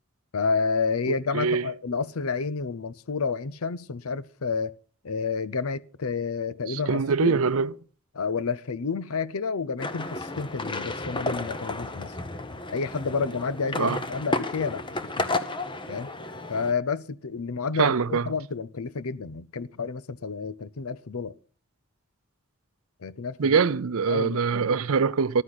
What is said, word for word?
فهي جامعة اوكي. القصر العيني والمنصورة وعين شمس ومش عارف آه، آه، جامعة آه، تقريبا اسكندرية أسيوط غالبا. آه، ولا الفيوم حاجة كده، وجامعتين مؤسستين تانيين بس هم دول المعتمدين في مصر. أي حد بره الجامعات دي عايز يعمل اه معادلة أمريكية لا. فاهم؟ فبس بت... المعادلة فاهمك الأمريكية اه. طبعا بتبقى مكلفة جدا، يعني بتتكلم حوالي مثلا تلاتين ألف دولار. تلاتين ألف دولار. بجد آه، اه ده رقم